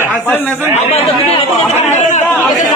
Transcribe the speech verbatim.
असल नजर